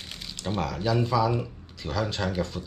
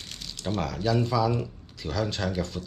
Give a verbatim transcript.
咁啊，因翻條香腸嘅闊